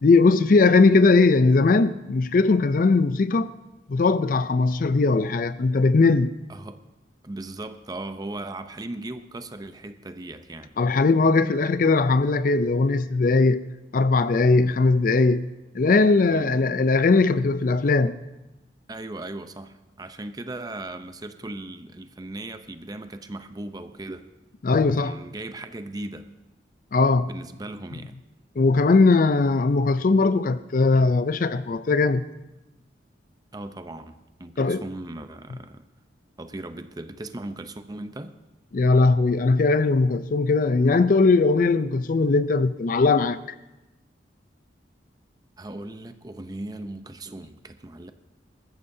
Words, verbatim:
هي بص في اغاني كده ايه يعني زمان مشكلتهم كان زمان الموسيقى بتقعد بتاع خمستاشر دقيقه ولا حاجه فانت بتمل. اه بالظبط. اه هو عبد الحليم جه وكسر الحتة ديت يعني. عبد الحليم هو جه في الاخر كده راح عامل لك ايه الاغنيه ست دقايق، اربع دقايق، خمس دقايق، اللي هي ال- ال- الاغاني اللي كانت بتبقى في الافلام. ايوه ايوه صح. عشان كده مسيرته ال- الفنية في البداية ما كانتش محبوبة وكده. ايوه صح. كان جايب حاجة جديدة اه بالنسبة لهم يعني. وكمان آه، ام كلثوم برضو كانت آه، يا باشا كانت مغطيه جامد. اه طبعا ام طب كلثوم آه، خطيرة. بت... بتسمع ام كلثوم انت؟ يا لهوي انا في اغاني لام كلثوم كده، يعني انت قول لي الاغنيه لام كلثوم اللي انت بت- معلقه معاك. هقول لك اغنية لام كلثوم كانت معلقة